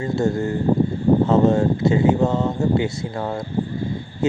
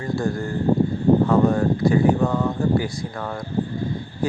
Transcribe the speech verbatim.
விழுந்தது. அவர் தெளிவாக பேசினார்.